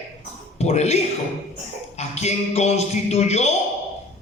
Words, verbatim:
por el Hijo, a quien constituyó